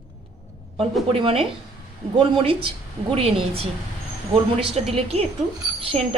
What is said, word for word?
অল্প পরিমাণে গোলমরিচ গুঁড়িয়ে নিয়েছি। গোলমরিচটা দিলে কি একটু সেন্ট